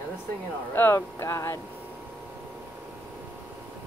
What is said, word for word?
Yeah, this thing ain't alright. Oh, God.